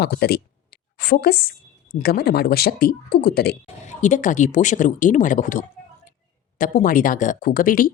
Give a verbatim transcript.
ಆಗುತ್ತದೆ. ಫೋಕಸ್, ಗಮನ ಮಾಡುವ ಶಕ್ತಿ ಕುಗ್ಗುತ್ತದೆ. ಇದಕ್ಕಾಗಿ ಪೋಷಕರು ಏನು ಮಾಡಬಹುದು? ತಪ್ಪು ಮಾಡಿದಾಗ ಕೂಗಬೇಡಿ,